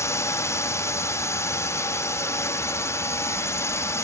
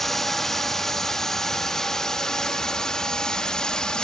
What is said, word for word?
(no speech)